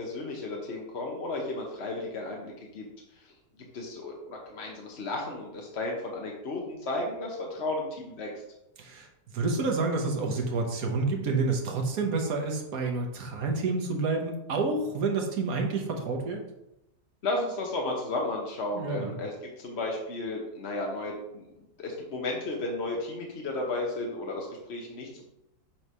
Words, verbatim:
persönlichere Themen kommen oder jemand freiwillige Einblicke gibt, gibt es so oder gemeinsames Lachen und das Teilen von Anekdoten zeigen, dass Vertrauen im Team wächst. Würdest du denn sagen, dass es auch Situationen gibt, in denen es trotzdem besser ist, bei neutralen Themen zu bleiben, auch wenn das Team eigentlich vertraut wirkt? Lass uns das doch mal zusammen anschauen. Ähm, Ja. Es gibt zum Beispiel, naja, neue, es gibt Momente, wenn neue Teammitglieder dabei sind oder das Gespräch nicht so